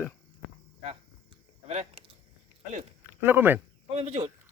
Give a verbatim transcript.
Kak, apa deh? Halo. Halo komen. Komen bejut.